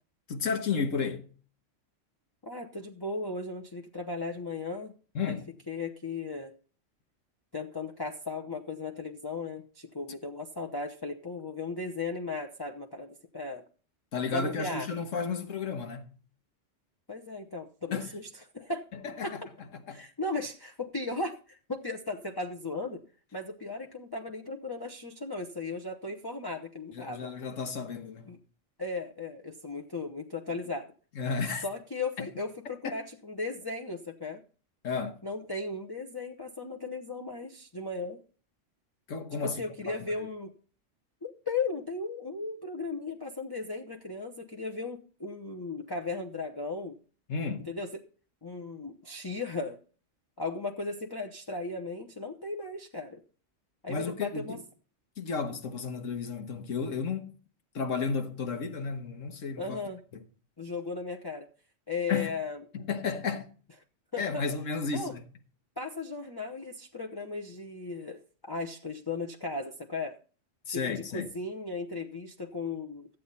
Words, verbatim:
Tudo certinho e por aí. Ah, tô de boa. Hoje eu não tive que trabalhar de manhã. Aí Hum, fiquei aqui eh, tentando caçar alguma coisa na televisão, né? Tipo, me deu uma saudade. Falei, pô, vou ver um desenho animado, sabe? Uma parada assim pra tá ligado que a Xuxa não desanuviar. faz mais o programa, né? Pois é, então, tomei um susto. Não, mas o pior, o pior, você tá, você tá me zoando, mas o pior é que eu não tava nem procurando a Xuxa, não. Isso aí eu já tô informada que não Já, tava. já, já tá sabendo, né? É, é, eu sou muito, muito atualizada. É. Só que eu fui, eu fui procurar, tipo, um desenho, sabe? É. Não tem um desenho passando na televisão mais de manhã. Co- Como Tipo assim, assim? eu Como queria ver assim? um. Não tem, não tem um, um programinha passando desenho para criança. Eu queria ver um, um Caverna do Dragão, Hum, entendeu? Se- Um She-Ra, alguma coisa assim para distrair a mente. Não tem mais, cara. Aí mas o que, bateu o uma. que, que diabos está passando na televisão, então? Que eu, eu não, trabalhando toda a vida, né? Não, não sei, não faço Aham, ideia. jogou na minha cara. É... É, mais ou menos isso, né? Pô, passa jornal e esses programas de aspas, dona de casa, sabe qual é? Tipo Sei, de sei. cozinha, entrevista com